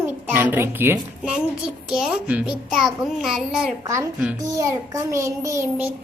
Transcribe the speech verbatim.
நன்றிக்கு நன்றிக்கு வித்தாகும் நல்லொழுக்கம் தீயொழுக்கம் என்று